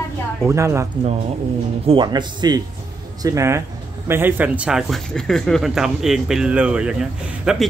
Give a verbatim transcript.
โอ้น่ารักเนาะห่วงอะสิใช่ไหมไม่ให้แฟรนไชส์คนอื่นทำเองเป็นเลยอย่างเงี้ยแล้วปี